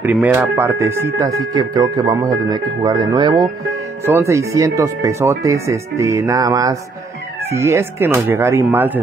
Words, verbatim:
primera partecita, así que creo que vamos a tener que jugar de nuevo. Son seiscientos pesotes, este, nada más. Si es que nos llegara y mal